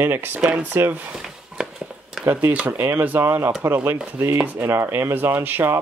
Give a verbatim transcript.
inexpensive. Got these from Amazon. I'll put a link to these in our Amazon shop.